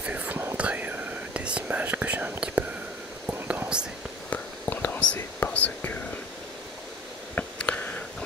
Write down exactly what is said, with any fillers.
Je vais vous montrer euh, des images que j'ai un petit peu condensées, condensées parce que